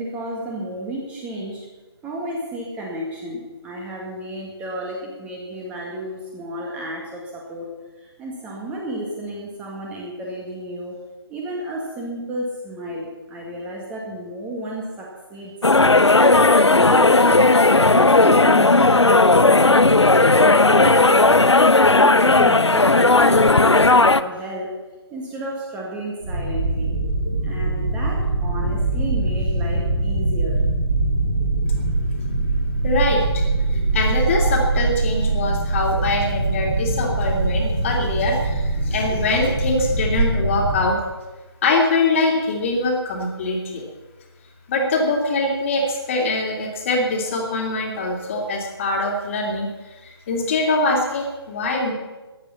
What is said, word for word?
because the movie changed how I see connection. I have made uh, like it made me value small acts of support and someone listening, someone encouraging you, even a simple smile. I realize that no one succeeds for help instead of struggling silently. And that honestly made life easier. Right. Another subtle change was how I handled disappointment earlier, and when things didn't work out, I felt like giving up completely. But the book helped me expect, uh, accept disappointment also as part of learning instead of asking why me.